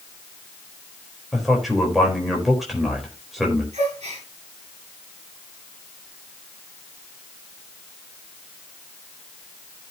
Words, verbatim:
"I thought you were binding your books tonight," said Mitch.